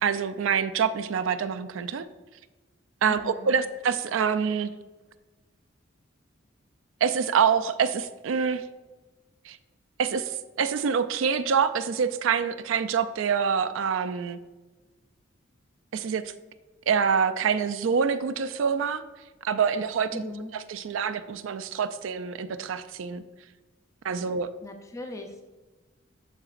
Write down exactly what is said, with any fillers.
also meinen Job nicht mehr weitermachen könnte. Ähm, obwohl das, das ähm, es ist auch, es ist, mh, es ist, es ist ein okay Job. Es ist jetzt kein, kein Job, der, ähm, es ist jetzt äh, keine so eine gute Firma, aber in der heutigen wirtschaftlichen Lage muss man es trotzdem in Betracht ziehen. Also, Natürlich.